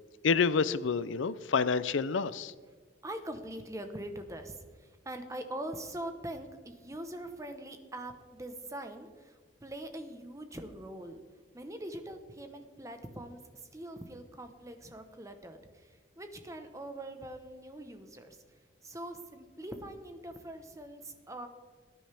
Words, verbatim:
irreversible, you know, financial loss. I completely agree to this. And I also think user friendly app design play a huge role. Many digital payment platforms still feel complex or cluttered, which can overwhelm new users. So simplifying interfaces uh,